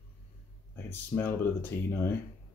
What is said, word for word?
I can smell a bit of the tea now.